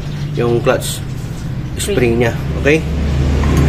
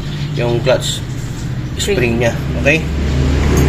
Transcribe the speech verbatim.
yung clutch spring niya. Okay?